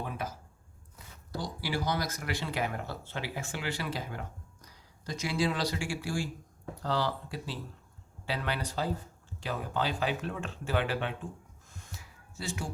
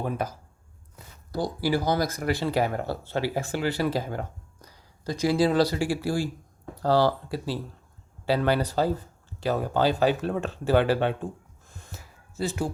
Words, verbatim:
घंटा। तो uniform acceleration क्या है मेरा, सॉरी एक्सेलरेशन क्या है मेरा, तो चेंज इन वेलोसिटी कितनी हुई, आ, कितनी टेन माइनस फाइव क्या हो गया, पाँच five kilometre divided by two, this is to